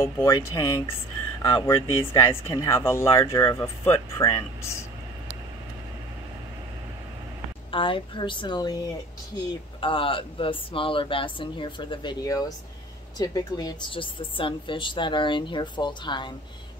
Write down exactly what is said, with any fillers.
boy tanks, uh, where these guys can have a larger of a footprint. I personally keep uh, the smaller bass in here for the videos. Typically it's just the sunfish that are in here full time.